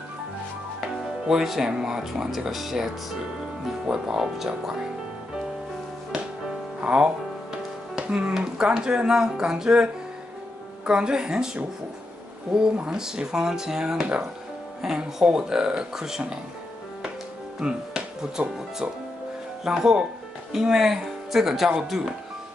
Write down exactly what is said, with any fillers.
我以前妈穿这个鞋子，你会跑比较快。好，嗯，感觉呢？感觉感觉很舒服，我蛮喜欢这样的很厚的 cushioning。嗯，不错不错。然后因为这个角度。